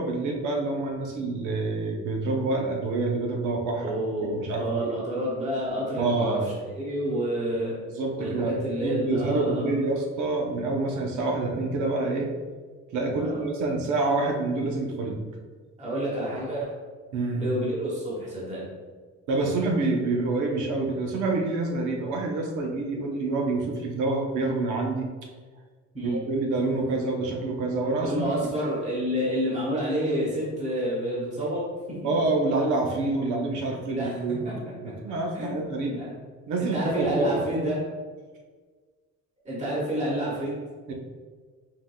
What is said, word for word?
بالليل بقى اللي هم الناس اللي بيضربوا بقى الأدوية اللي بيضرب دواء كحة ومش عارف واه ايه. القطرات بقى، قطرة ما اه اعرفش ايه و... بالظبط كده. والحاجات اللي هي دول بيظهروا بتبقى. بالليل يا اسطى من أول مثلا الساعة واحدة اتنين كده بقى إيه، تلاقي كل اه مثلا ساعة واحد من دول لازم يدخل لك. اقول لك على حاجة، امم. بيني وبينك الصبح صدقني. لا بس الصبح بي- بيبقى ايه، مش قوي كده. الصبح بيجي لي ناس غريبة، واحد يا اسطى يجي لي يقول لي، يقعد يوصف لي في دواء بياخده من عندي، مم. يقول لي ده لونه كذا وده شكله كذا، وانا اصلا لونه اصفر اللي, اللي معمول عليه ست ب- بتصوت. اه واللي عليه عفريت واللي عليه مش عارف لا. رجل ايه. اسمع يا اسطى حاجات غريبة. الناس دي انت عارف ايه بتضيع اللي عليه فلوس. العفريت ده؟ انت عارف ايه اللي عليه العفريت؟